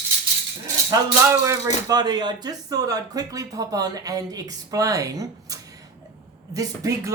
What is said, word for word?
Hello everybody, I just thought I'd quickly pop on and explain this big